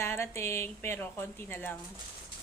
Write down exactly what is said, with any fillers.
darating, pero konti na lang.